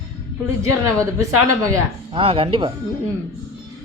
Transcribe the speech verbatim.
புளிச்சர் நமது பிசான மகன். ஆ கண்டிப்பாக. ம்